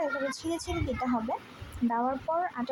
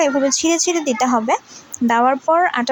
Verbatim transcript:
এভাবে ছিঁড়ে ছিঁড়ে দিতে হবে। দেওয়ার পর আটা